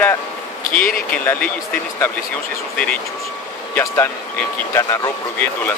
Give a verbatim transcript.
quiere que en la ley estén establecidos esos derechos. Ya están en Quintana Roo prohibiendo las